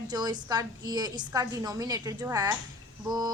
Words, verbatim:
जो इसका ये इसका डिनोमिनेटर जो है वो